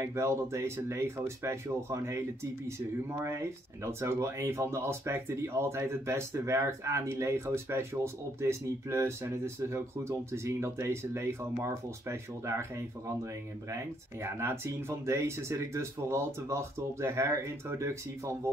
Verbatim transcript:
Ik wel dat deze Lego Special gewoon hele typische humor heeft. En dat is ook wel een van de aspecten die altijd het beste werkt aan die Lego Specials op Disney plus. En het is dus ook goed om te zien dat deze Lego Marvel Special daar geen verandering in brengt. En ja, na het zien van deze zit ik dus vooral te wachten op de herintroductie van